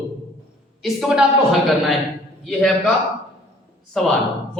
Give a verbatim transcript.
इसको बेटा आपको हल करना है। ये है आपका सवाल।